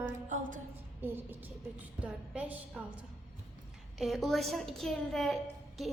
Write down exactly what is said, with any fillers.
altı. bir, iki, üç, dört, beş, altı. Ee, Ulaş'ın iki elde